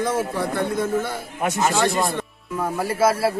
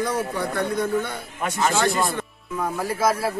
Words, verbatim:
తల్లిదండ్రుల మల్లికార్జున